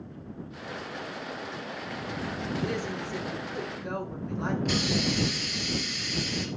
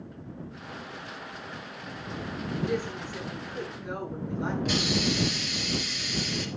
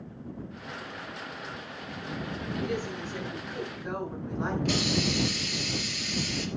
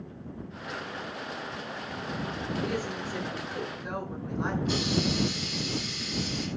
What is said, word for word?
It isn't as if we couldn't go when we like to.